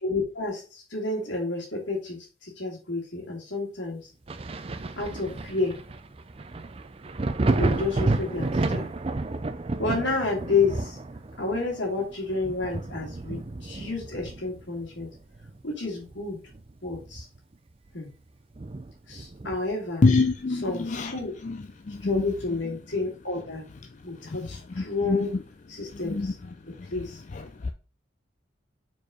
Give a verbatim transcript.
In the past, students um, respected teach- teachers greatly, and sometimes, out of fear, they would just respect their teacher. But nowadays, awareness about children's rights has reduced extreme punishment, which is good, but hmm, however, some schools struggle to maintain order without strong systems in place.